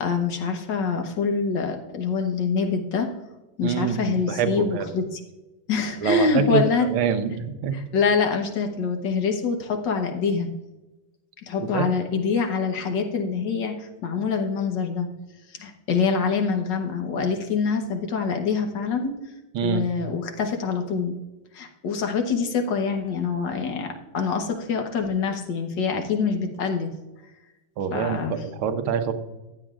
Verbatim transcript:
آآ مش عارفة فول اللي هو النابت ده، ومش عارفة إمم، هرسيه باحبه فعلًا. واخلطيه لو هتاكله والّا تمام. لا، لأ مش تاكله، تهرسه وتحطه على إيديها، تحطه بجد؟ على إيديها على الحاجات اللي هي معمولة بالمنظر ده، اللي هي العلامة الغامقة، وقالت لي إنها سابته على إيديها فعلًا و إمم. واختفت على طول. وصاحبتي دي ثقة يعني أنا آآ أنا أثق فيها أكتر من نفسي يعني، فهي أكيد مش بتألف. هو ف جامد بقى، الحوار بتاعها يخوّف.